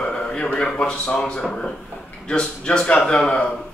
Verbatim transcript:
But uh, yeah, we got a bunch of songs that we're just just got done uh,